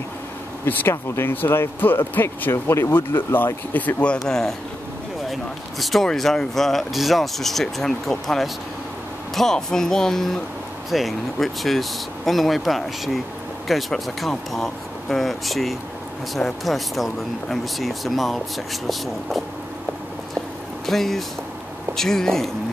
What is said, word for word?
with scaffolding, so they've put a picture of what it would look like if it were there. Anyway, nice. The story's over. Disastrous trip to Hampton Court Palace. Apart from one thing, which is on the way back, she goes back to the car park. Uh, she has her purse stolen and receives a mild sexual assault. Please tune in